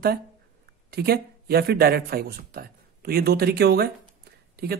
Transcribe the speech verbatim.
है, ठीक है, या फिर डायरेक्ट फाइव हो सकता है। तो ये दो तरीके हो गए, ठीक है।